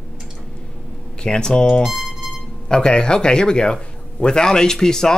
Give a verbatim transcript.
Cancel. Okay, okay, here we go. Without H P Soft.